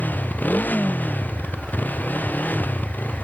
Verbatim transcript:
(no speech)